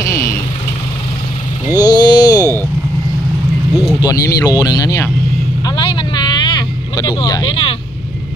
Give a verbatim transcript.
โอ้โหตัวนี้มีโลหนึ่งนะเนี่ยเอาไล่มันมาปลาดุกใหญ่